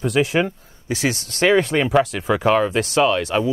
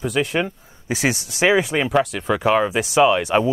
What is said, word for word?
position. This is seriously impressive for a car of this size. I